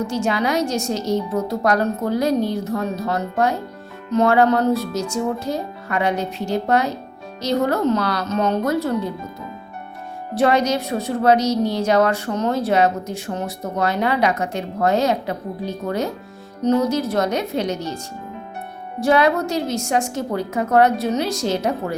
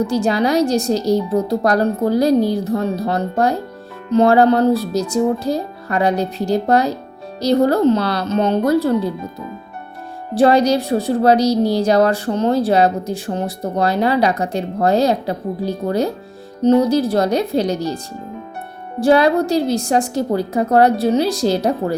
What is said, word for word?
শ্রুতি জানায় যে সে এই ব্রত পালন করলে নির্ধন ধন পায়, মরা মানুষ বেঁচে ওঠে, হারালে ফিরে পায়। এ হলো মা মঙ্গলচণ্ডীর ব্রত। জয়দেব শ্বশুরবাড়ি নিয়ে যাওয়ার সময় জয়াবতীর সমস্ত গয়না ডাকাতের ভয়ে একটা পুটলি করে নদীর জলে ফেলে দিয়েছিল। জয়াবতীর বিশ্বাসকে পরীক্ষা করার জন্যই সে এটা করেছিল।